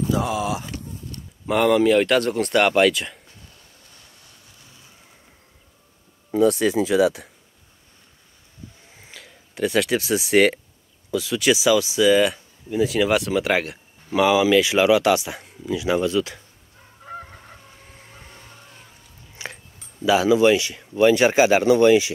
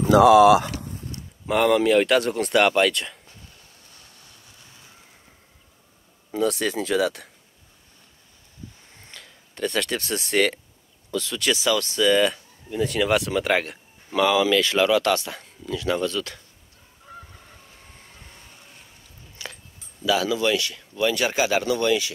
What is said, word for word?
No, mamma mia, uitați-vă cum stă apa aici. Nu o să ies niciodată. Trebuie să aștept să se usuce sau să vină cineva să mă tragă. Mama mea, și la roata asta, nici n-am văzut. Da, nu voi înși. Voi încerca, dar nu voi înși.